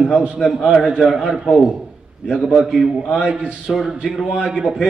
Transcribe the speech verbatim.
House nam ar hajar arpo yagaba ki u ai ki sor jingruwa ki